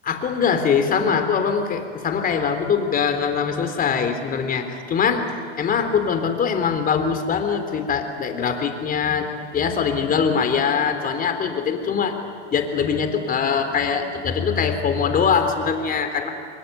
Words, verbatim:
Aku enggak sih, sama aku abang kayak sama kayak bang, aku tuh enggak enggak sampai selesai sebenarnya. Cuman emang aku nonton tuh emang bagus banget cerita kayak grafiknya, ya storynya juga lumayan. Soalnya aku ikutin cuma ya lebihnya tuh eh, kayak jatuh tuh kayak FOMO doang sebenarnya karena